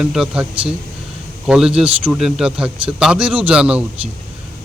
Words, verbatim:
স্টুডেন্টরা থাকছে, কলেজের স্টুডেন্টরা থাকছে, তাদেরও জানা উচিত